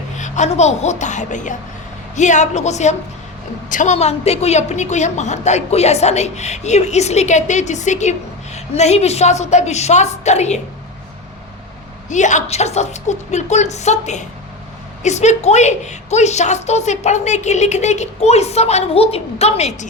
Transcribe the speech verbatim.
अनुभव होता है भैया। ये आप लोगों से हम क्षमा मांगते, कोई अपनी कोई हम महानता कोई ऐसा नहीं, ये इसलिए कहते हैं जिससे कि नहीं विश्वास होता है विश्वास करिए। ये अक्षर सब कुछ बिल्कुल सत्य है, इसमें कोई कोई शास्त्रों से पढ़ने की लिखने की कोई सब अनुभूति गम्य चीज